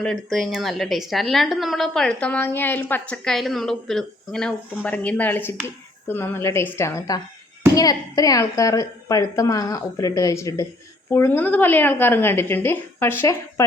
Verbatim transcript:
എടുത്തു കഴിഞ്ഞാൽ നല്ല ടേസ്റ്റ്. അല്ലാണ്ട് നമ്മൾ പഴുത്ത മാങ്ങ ആയാലും പച്ചക്കായാലും നമ്മൾ ഉപ്പിൽ ഇങ്ങനെ ഉപ്പും പറങ്കിയും തളിച്ചിട്ട് തിന്നാൻ നല്ല ടേസ്റ്റാണ് കേട്ടോ. ഇങ്ങനെ എത്ര ആൾക്കാർ പഴുത്ത മാങ്ങ ഉപ്പിലിട്ട് കഴിച്ചിട്ടുണ്ട്. പുഴുങ്ങുന്നത് പല ആൾക്കാരും കണ്ടിട്ടുണ്ട്, പക്ഷേ